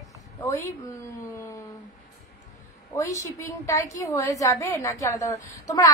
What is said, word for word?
ওই ওই শিপিংটাই কি হয়ে যাবে নাকি আলাদা? তোমার